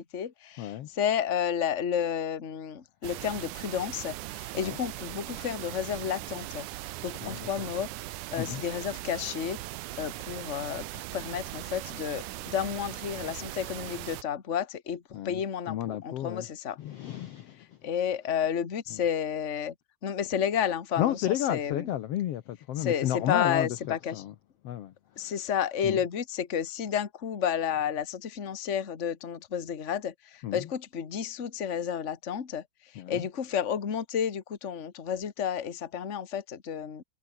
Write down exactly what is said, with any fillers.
Ouais. C'est euh, la- le, hum, le terme de prudence. Et du coup, on peut beaucoup faire de réserves latentes. Donc, en trois mots, euh, Mhm. c'est des réserves cachées euh, pour, euh, pour permettre en fait de d'amoindrir la santé économique de ta boîte et pour Ouais. payer moins Moins d'impôts. En d'impôts, trois mots, ouais. c'est ça. Et euh, le but, Ouais. c'est... Non, mais c'est légal, hein. Enfin, Non, dans le c'est sens, légal, c'est c'est légal. Oui, il n'y a pas de problème. Mais c'est c'est c'est normal hein, pas, de c'est pas faire ça. caché. Hein. Ouais, ouais. C'est ça. Et le Mhm. but, c'est que si d'un coup, bah, la, la santé financière de ton entreprise dégrade, bah, du Mhm. coup, tu peux dissoudre ces réserves latentes et Ouais. du coup, faire augmenter du coup ton, ton résultat. Et ça permet en fait de,